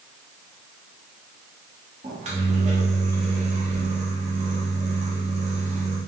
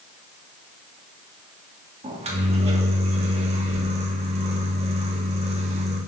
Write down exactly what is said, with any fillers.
(no speech)